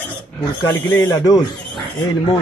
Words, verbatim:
pour calculer la dose et il monte.